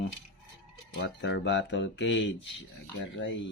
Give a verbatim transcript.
water bottle cage. Agaray.